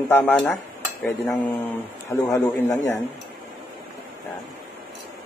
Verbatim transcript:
Tama na. Pwede nang halu-haluin lang yan. Yan.